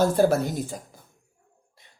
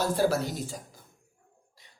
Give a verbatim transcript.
Answer बनेगी नहीं सकता।